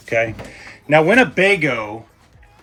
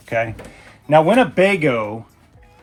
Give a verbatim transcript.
Okay. Now Winnebago